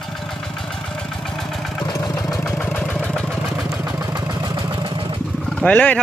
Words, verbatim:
ไปเลย